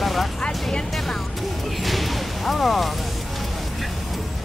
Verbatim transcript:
Al siguiente round. ¡Vámonos!